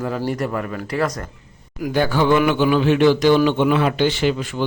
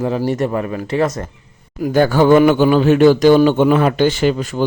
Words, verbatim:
আপনারা নিতে পারবেন। ঠিক আছে, দেখা হবে অন্য কোনো ভিডিওতে, অন্য কোনো হাটে। সেই